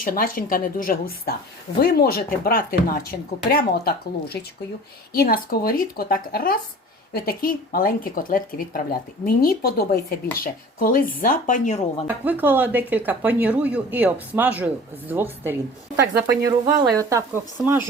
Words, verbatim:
що начинка не дуже густа. Ви можете брати начинку прямо отак ложечкою і на сковорідку так раз, і отакі маленькі котлетки відправляти. Мені подобається більше, коли запаніровано. Так виклала декілька, панірую і обсмажую з двох сторін. Так запанірувала і отак обсмажу.